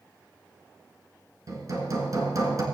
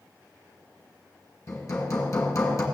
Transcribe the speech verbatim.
(no speech)